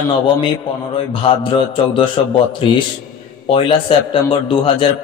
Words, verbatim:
নবমী পনেরোই ভাদ্র চৌদ্দশো বত্রিশ, পয়লা সেপ্টেম্বর দু হাজার